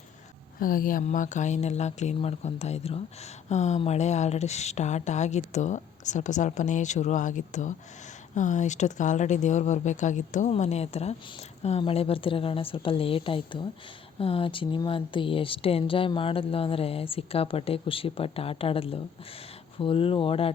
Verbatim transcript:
ಹಾಗಾಗಿ ಅಮ್ಮ ಕಾಯಿನೆಲ್ಲ ಕ್ಲೀನ್ ಮಾಡ್ಕೊತಾ ಇದ್ರು. ಮಳೆ ಆಲ್ರೆಡಿ ಸ್ಟಾರ್ಟ್ ಆಗಿತ್ತು, ಸ್ವಲ್ಪ ಸ್ವಲ್ಪನೇ ಶುರು ಆಗಿತ್ತು. ಇಷ್ಟೊತ್ತಿಗೆ ಆಲ್ರೆಡಿ ದೇವ್ರು ಬರಬೇಕಾಗಿತ್ತು ಮನೆ ಹತ್ರ. ಮಳೆ ಬರ್ತಿರೋ ಕಾರಣ ಸ್ವಲ್ಪ ಲೇಟ್ ಆಯಿತು. ಚಿನ್ನಿಮ್ಮ ಅಂತೂ ಎಷ್ಟು ಎಂಜಾಯ್ ಮಾಡಿದ್ಲು ಅಂದರೆ ಸಿಕ್ಕಾಪಟ್ಟೆ ಖುಷಿಪಟ್ಟು ಆಟ ಆಡಿದ್ಲು. ಫುಲ್ ಓಡಾಟ